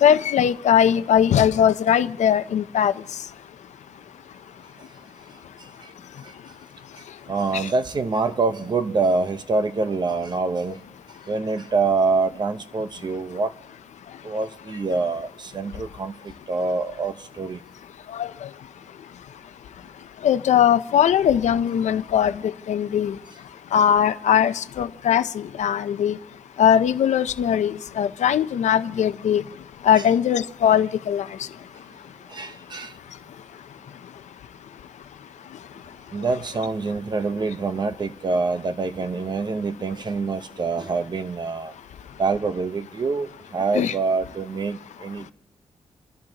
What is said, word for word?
Felt like I, I, I was right there in Paris. Uh, that's the mark of good uh, historical uh, novel when it uh, transports you. What was the uh, central conflict or, or story? It uh, followed a young woman caught between the uh, aristocracy and the uh, revolutionaries uh, trying to navigate the uh, dangerous political landscape. That sounds incredibly dramatic. Uh, that I can imagine the tension must uh, have been uh, palpable. Did you have uh, to make any